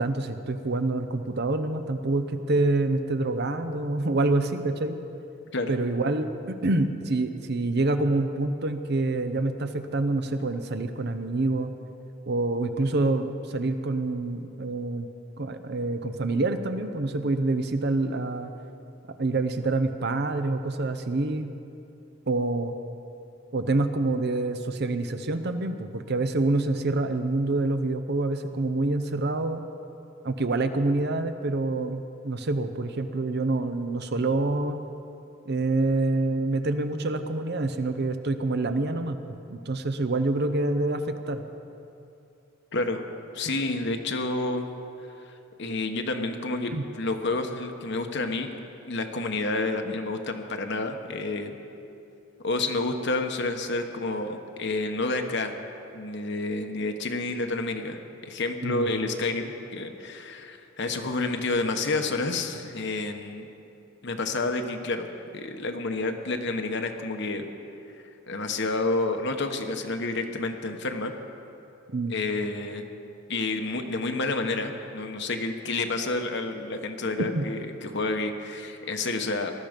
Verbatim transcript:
tanto si estoy jugando en el computador nomás, tampoco es que esté, me esté drogando o algo así, ¿cachai? Claro. Pero igual, si, si llega como un punto en que ya me está afectando, no sé, pues el salir con amigos o, o incluso salir con, eh, con, eh, con familiares también, pues no sé, pues ir de visita al- a, a ir a visitar a mis padres o cosas así, o, o temas como de sociabilización también, pues, porque a veces uno se encierra, el mundo de los videojuegos a veces como muy encerrado, aunque igual hay comunidades, pero no sé, pues, por ejemplo, yo no, no suelo eh, meterme mucho en las comunidades, sino que estoy como en la mía nomás, pues. Entonces eso igual yo creo que debe afectar. Claro, sí, de hecho, eh, yo también como que los juegos que me gustan a mí, las comunidades a mí no me gustan para nada. Eh, o si me gustan suelen ser como eh, no de acá, ni de, ni de Chile ni de Latinoamérica. Ejemplo, el Mm, Skyrim, que a ese juego le he metido demasiadas horas. Eh, me pasaba de que, claro, eh, la comunidad latinoamericana es como que demasiado, no tóxica, sino que directamente enferma mm, eh, y muy- de muy mala manera. No, no sé qué, qué le pasa a la, a la gente de acá que, que juega aquí. En serio, o sea,